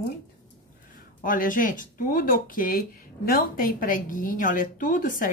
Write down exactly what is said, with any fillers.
Muito. Olha, gente, tudo ok. Não tem preguinha, olha, tudo certinho.